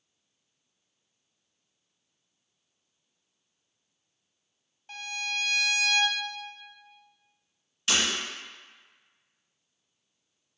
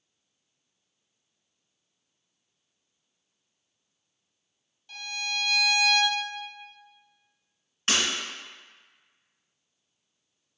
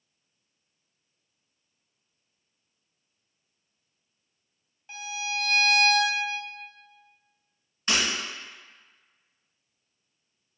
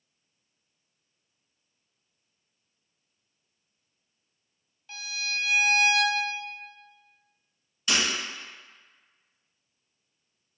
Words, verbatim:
(no speech)